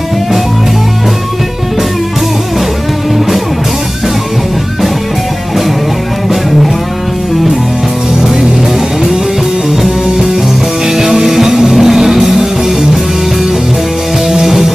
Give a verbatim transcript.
(no speech)